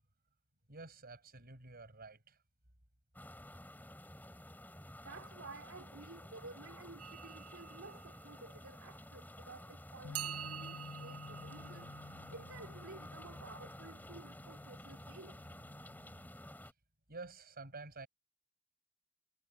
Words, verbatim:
Yes, absolutely, you're right. That's why I believe government and institutions must support digital access because technology only creates illusion. It can truly become a powerful tool for social change. Yes, sometimes I